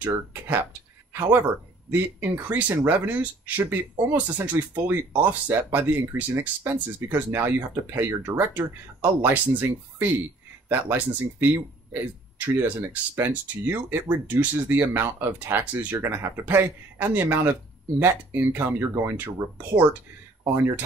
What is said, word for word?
sector kept. However, the increase in revenues should be almost essentially fully offset by the increase in expenses, because now you have to pay your director a licensing fee. That licensing fee is treated as an expense to you. It reduces the amount of taxes you're going to have to pay and the amount of net income you're going to report on your tax